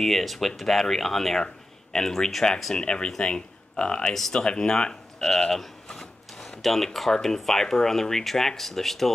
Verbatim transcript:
is with the battery on there and read tracks and everything. Uh, I still have not uh, done the carbon fiber on the reed track, so there's still